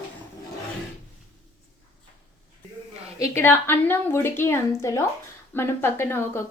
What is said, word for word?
ఇక్కడ అన్నం ఉడికే అంతలో మనం పక్కన ఒక